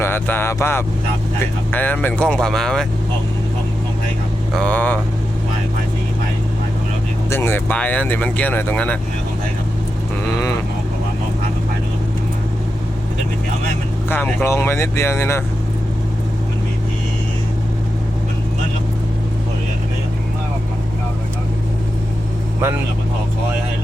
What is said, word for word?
อัตราภาพอันนั้นเป็นกล้องผ่ามาไหมของของของไทยครับอ๋อไฟไฟสีไฟไฟของเราเนี่ยตึ้งเลยปลายนั่นดิมันเกี้ยวหน่อยตรงนั้นนะของไทยครับอืมมองเพราะว่ามองผ่านไปด้วยขึ้นไปแถวแม่มันข้ามกลองไปนิดเดียวนี่นะมันมีที่มันมันก็พอเลยอะไรมากกว่าเก้าร้อยเก้าสิบมันพอคอยให้